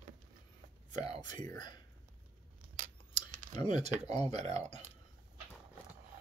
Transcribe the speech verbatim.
valve here. And I'm going to take all that out.